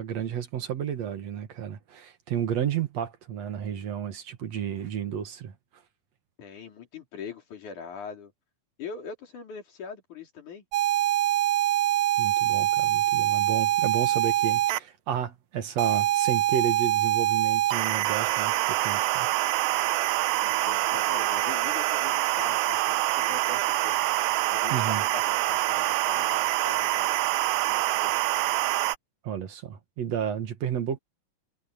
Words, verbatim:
uma grande responsabilidade, né, cara? Tem um grande impacto, né, na região, esse tipo de, de indústria. Tem, muito emprego foi gerado. Eu, eu tô sendo beneficiado por isso também. Muito bom, cara, muito bom. É bom, é bom saber que há essa centelha de desenvolvimento no Nordeste muito potente, cara. Uhum. Olha só. E da, de Pernambuco